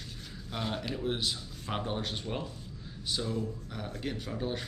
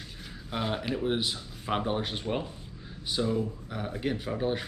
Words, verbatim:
uh, and it was five dollars as well. So uh, again, five dollars